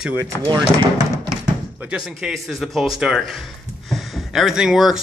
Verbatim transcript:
to its warranty. But just in case, this is the pull start. Everything works.